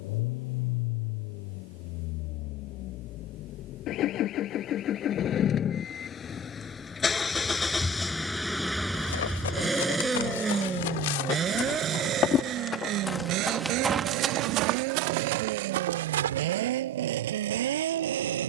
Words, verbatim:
(no speech)